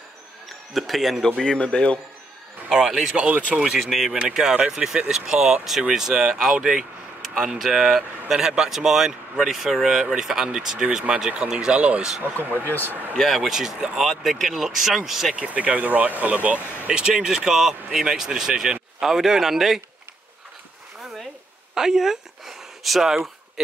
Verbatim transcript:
the P N W mobile. Alright, Lee's got all the tools he's needed. We're going to go hopefully fit this part to his uh, Audi and uh, then head back to mine, ready for uh, ready for Andy to do his magic on these alloys. I'll come with you. Yeah, which is, uh, they're going to look so sick if they go the right colour, but it's James's car, he makes the decision. How are we doing, Andy? Hi, mate. Oh, yeah. So,